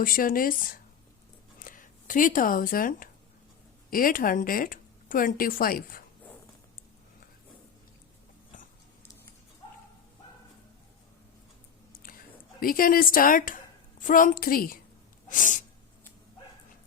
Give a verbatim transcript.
Question is three thousand eight hundred twenty-five. We can start from three.